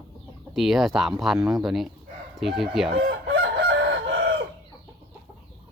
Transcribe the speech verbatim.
ตีแค่สามพันมั้งตัวนี้สีเขียว